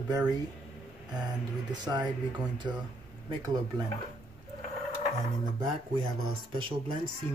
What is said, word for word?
berry, and we decide we're going to make a little blend. And in the back we have our special blend,